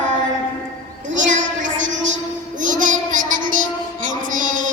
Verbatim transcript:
Durante